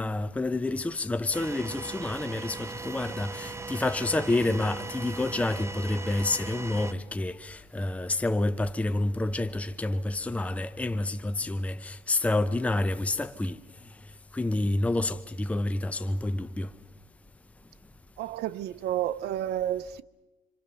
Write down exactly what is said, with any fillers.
quella delle risorse, la persona delle risorse umane mi ha risposto: guarda, ti faccio sapere, ma ti dico già che potrebbe essere un no, perché eh, stiamo per partire con un progetto, cerchiamo personale, è una situazione straordinaria questa qui, quindi non lo so, ti dico la verità, sono un po' in dubbio. Ho capito. eh, sì.